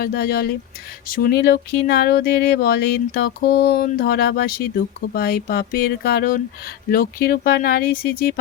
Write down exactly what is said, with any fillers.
জলে। শুনি লক্ষ্মী নারদেরে বলেন তখন, ধরাবাসী দুঃখ পায় পাপের কারণ। লক্ষ্মীরূপা নারী সিজি